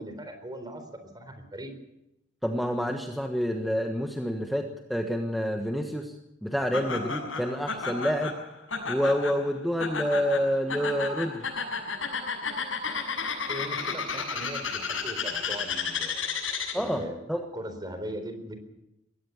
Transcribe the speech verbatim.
اللي فرق، هو اللي اثر بصراحه في الفريق. طب ما هو معلش يا صاحبي، ال- الموسم اللي فات آه، كان آه، فينيسيوس بتاع ريال مدريد كان احسن لاعب، و- و- وادوها ل- لرودري. هي المشكله بصراحه ان هو في الحقيقه بتوع ال- اه ال- طب الكره الذهبيه دي